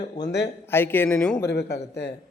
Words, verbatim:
ಒಂದೇ ಆಯ್ಕೆಯನ್ನು ನೀವು ಬರಬೇಕಾಗುತ್ತೆ.